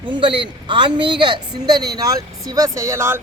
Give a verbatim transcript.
உங்களின் ஆன்மீக சிந்தனையினால், சிவ செயலால்